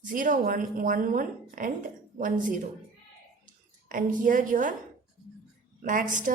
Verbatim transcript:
zero one one one and one zero, and here your max term